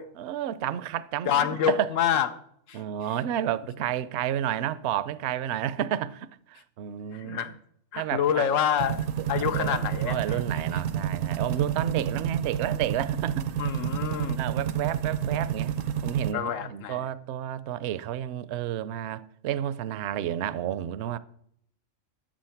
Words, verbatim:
เออจำคัดจำย้อนยุคมากอ๋อใช่แบบไกลไกลไปหน่อยนะปอบนี่ไกลไปหน่อยนะถ้าแบบรู้เลยว่าอายุขนาดไหนเนี่ยรุ่นไหนเนาะใช่ใช่ผมดูตอนเด็กแล้วไงเด็กแล้วเด็กแล้วแวบแวบแวบแวบเงี้ยผมเห็นตัวตัวตัวเอกเขายังเออมาเล่นโฆษณาอะไรอยู่นะโอ้ผมก็นึกว่า